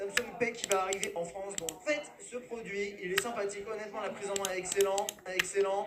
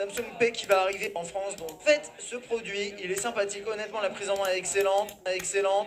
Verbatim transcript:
Absolupé qui va arriver en France. Donc faites ce produit, il est sympathique, honnêtement la prise en main est excellente, excellente.